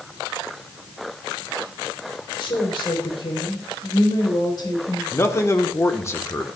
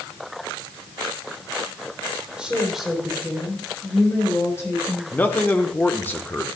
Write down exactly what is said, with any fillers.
So, said the king, you may well take him. Nothing of importance occurred.